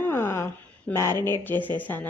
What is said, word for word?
Marinate చేసేసాను.